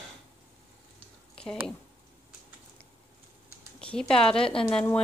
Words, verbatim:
Okay. Keep at it, and then when